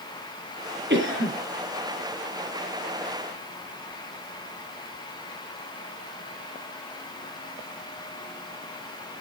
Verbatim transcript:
(no speech)